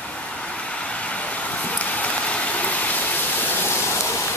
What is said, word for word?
(no speech)